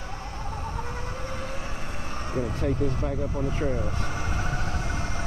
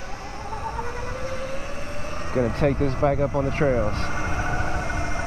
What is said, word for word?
Gonna take this back up on the trails.